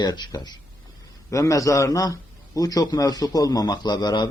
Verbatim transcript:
çıkar. Ve mezarına bu çok mevsuk olmamakla beraber